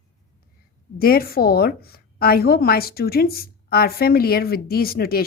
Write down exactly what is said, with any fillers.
Therefore, I hope my students are familiar with these notations.